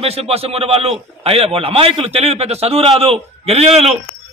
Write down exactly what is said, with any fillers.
కోసం కూడా వాళ్ళు అయ్యే వాళ్ళ అమాయకులు తెలియదు, పెద్ద చదువు రాదు, గిరిజనులు